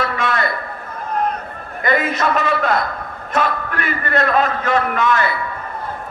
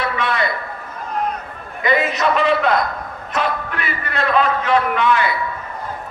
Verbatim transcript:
নয়, এই সফলতা ছত্রিশ দিনের অর্জন নয়।